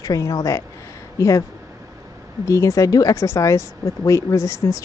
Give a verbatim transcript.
training and all that. You have vegans that do exercise with weight resistance